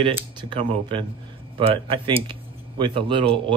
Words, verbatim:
it to come open, but I think with a little oil